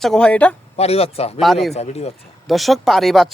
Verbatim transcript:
বাচ্চা কোথায় এটা? পারি বাচ্চা, বিডি বাচ্চা, বিডি বাচ্চা। দর্শক পারি বাচ্চা